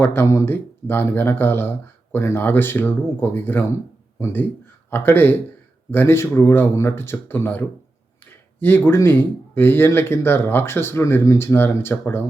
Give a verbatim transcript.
పట్టం ఉంది. దాని వెనకాల కొన్ని నాగశిలలు, ఇంకో విగ్రహం ఉంది. అక్కడే గణేశుడు కూడా ఉన్నట్టు చెప్తున్నారు. ఈ గుడిని వెయ్యేళ్ల కింద రాక్షసులు నిర్మించినారని చెప్పడం